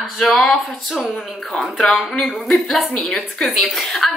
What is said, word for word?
faccio un incontro, un last minute così.